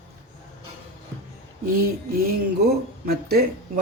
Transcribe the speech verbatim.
ಈ ಇಂಗು ಮತ್ತು